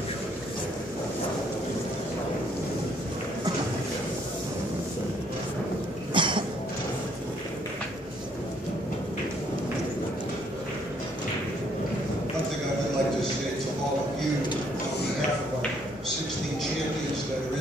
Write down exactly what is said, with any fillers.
One thing I would like to say to all of you on behalf of our sixteen champions that are in